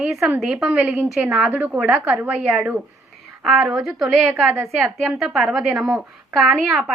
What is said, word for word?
కనీసం దీపం వెలిగించే నాదుడు కూడా కరువయ్యాడు. ఆ రోజు తొలి ఏకాదశి అత్యంత పర్వదినము. కానీ ఆ